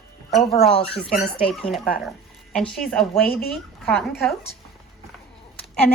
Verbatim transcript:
Overall, she's going to stay peanut butter. And she's a wavy cotton coat.